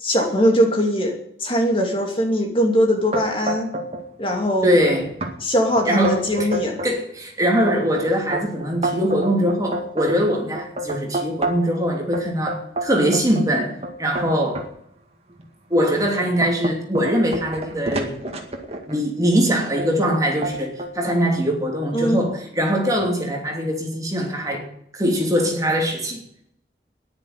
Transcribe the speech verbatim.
小朋友就可以参与的时候分泌更多的多巴胺，然后对消耗他们的精力。对，然后我觉得孩子可能体育活动之后，我觉得我们家孩子就是体育活动之后，你会看到特别兴奋，然后我觉得他应该是，我认为他的这个理理想的一个状态就是他参加体育活动之后，嗯、然后调动起来他这个积极性，他还可以去做其他的事情。